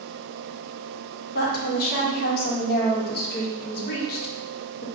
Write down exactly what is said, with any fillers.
But when the shabby house on the narrow little street was reached, the